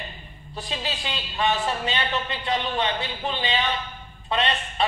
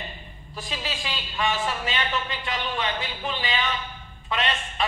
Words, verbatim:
तो सीधी सी हाँ सर नया टॉपिक चालू हुआ है, बिल्कुल नया फ्रेश